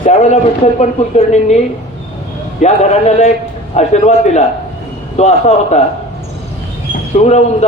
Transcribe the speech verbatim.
त्यावेळेला विठ्ठल पण कुलकर्णींनी या घराण्याला एक आशीर्वाद दिला. तो असा होता, शूर